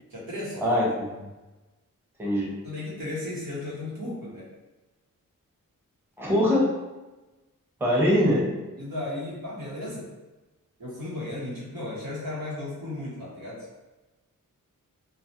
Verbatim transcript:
Tinha três. Ah, entendi. Tudo bem que três mil e seiscentos é tão pouco, né? Porra! Parei, né? E daí, pá, beleza. Eu fui no banheiro, e tipo, meu, eu achei os caras mais novos por muito lá, tá ligado?